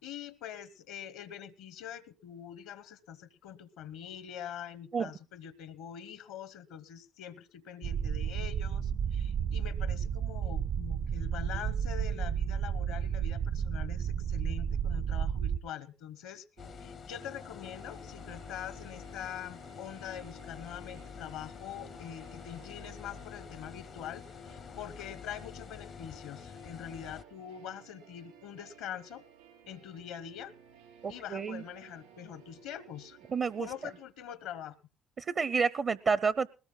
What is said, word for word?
Y pues eh, el beneficio de que tú, digamos, estás aquí con tu familia, en mi caso, pues yo tengo hijos, entonces siempre estoy pendiente de ellos. Y me parece como, como que el balance de la vida laboral y la vida personal es excelente con un trabajo virtual. Entonces, yo te recomiendo, si tú estás en esta onda de buscar nuevamente trabajo, eh, que te inclines más por el tema virtual, porque trae muchos beneficios. En realidad, tú vas a sentir un descanso en tu día a día y vas a Ok, poder manejar mejor tus tiempos. eso me ¿Cómo fue gusta. tu último trabajo? Es que te quería comentar, te voy a